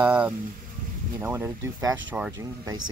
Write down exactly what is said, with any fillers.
Um, you know, and it'll do fast charging, basically.